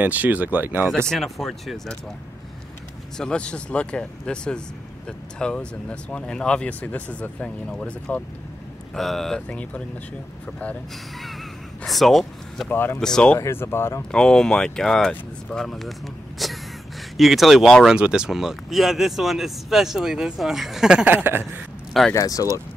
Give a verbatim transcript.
and shoes look like. Now this I can't afford shoes, that's why. So let's just look at, this is the toes in this one, and obviously this is the thing, you know, what is it called? Uh, that thing you put in the shoe for padding? Sole? The bottom. The sole? Here's the bottom. Oh my god. This is the bottom of this one. You can tell he wall runs with this one, look. Yeah, this one, especially this one. Alright guys, so look.